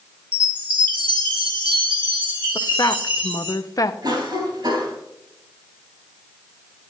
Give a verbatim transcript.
A fact, mother, fact.